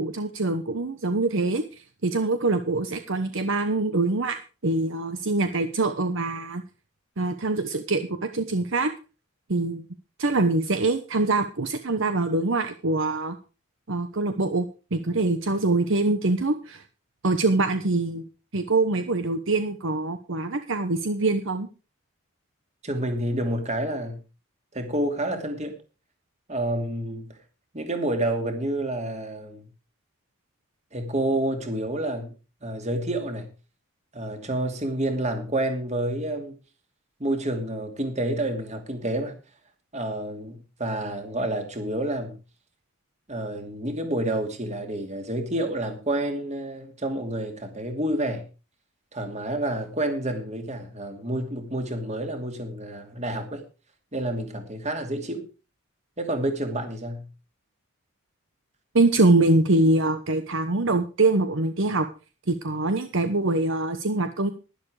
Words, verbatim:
trong trường cũng giống như thế. Thì trong mỗi câu lạc bộ sẽ có những cái ban đối ngoại để uh, xin nhà tài trợ và uh, tham dự sự kiện của các chương trình khác. Thì chắc là mình sẽ tham gia cũng sẽ tham gia vào đối ngoại của uh, câu lạc bộ để có thể trau dồi thêm kiến thức. Ở trường bạn thì thầy cô mấy buổi đầu tiên có quá gắt gao với sinh viên không? Trường mình thì được một cái là thầy cô khá là thân thiện. Ờm, những cái buổi đầu gần như là thầy cô chủ yếu là ờ, giới thiệu này, ờ, cho sinh viên làm quen với um, môi trường ờ, kinh tế, tại vì mình học kinh tế mà. Ờ, và gọi là chủ yếu là ờ, những cái buổi đầu chỉ là để ờ, giới thiệu làm quen, ờ, cho mọi người cảm thấy vui vẻ, thoải mái và quen dần với cả ờ, môi một môi trường mới là môi trường ờ, đại học ấy, nên là mình cảm thấy khá là dễ chịu. Thế còn bên trường bạn thì sao? Bên trường mình thì ờ, cái tháng đầu tiên mà bọn mình đi học thì có những cái buổi ờ, sinh hoạt công